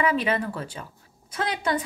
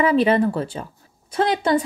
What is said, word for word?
사람이라는 거죠. 선했던